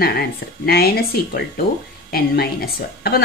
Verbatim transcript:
Answer. Nine is equal to N minus one. അപ്പൊ